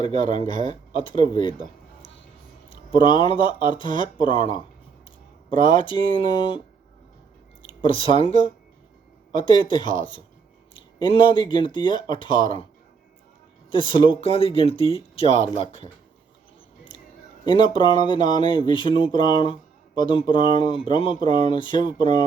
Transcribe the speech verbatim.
ਵਰਗਾ ਰੰਗ ਹੈ ਅਥਰਵਵੇਦ ਦਾ। ਪੁਰਾਣ ਦਾ ਅਰਥ ਹੈ ਪੁਰਾਣਾ, ਪ੍ਰਾਚੀਨ ਪ੍ਰਸੰਗ ਅਤੇ ਇਤਿਹਾਸ। ਇਹਨਾਂ ਦੀ ਗਿਣਤੀ ਹੈ ਅਠਾਰਾਂ ਅਤੇ ਸਲੋਕਾਂ ਦੀ ਗਿਣਤੀ ਚਾਰ ਲੱਖ ਹੈ। ਇਹਨਾਂ ਪੁਰਾਣਾਂ ਦੇ ਨਾਂ ਨੇ ਵਿਸ਼ਨੂੰ ਪੁਰਾਣ, ਪਦਮ ਪੁਰਾਣ, ਬ੍ਰਹਮ ਪੁਰਾਣ, ਸ਼ਿਵ ਪੁਰਾਣ,